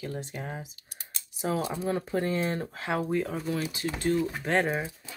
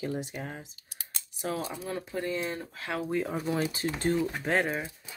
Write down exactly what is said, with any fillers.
ridiculous, guys. So I'm going to put in how we are going to do better